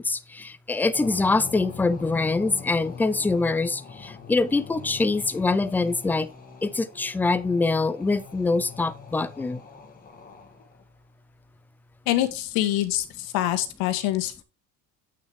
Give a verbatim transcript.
It's exhausting for brands and consumers. You know, people chase relevance like it's a treadmill with no stop button. And it feeds fast fashion